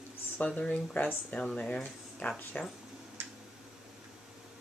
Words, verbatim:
Slithering press down there. Gotcha.